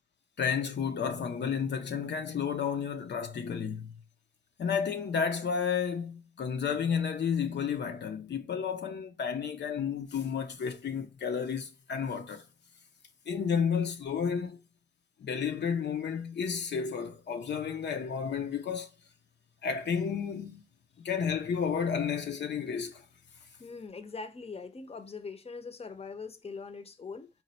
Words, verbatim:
trench foot or fungal infection can slow down your drastically. And I think that's why conserving energy is equally vital. People often panic and move too much, wasting calories and water. In jungle, slow and deliberate movement is safer. Observing the environment because acting can help you avoid unnecessary risk. Hmm, exactly. I think observation is a survival skill on its own.